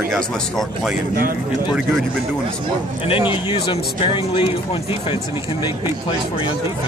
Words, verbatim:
Guys, let's start playing. You, you're pretty good. You've been doing this a while. And then you use them sparingly on defense, and he can make big plays for you on defense.